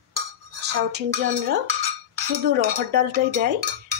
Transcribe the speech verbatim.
south ইন্ডিয়ানরা শুধু রহর ডালটাই দেয়,